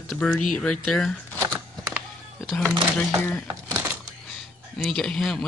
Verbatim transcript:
The birdie right there. Got the Harmons right here. And then you got him with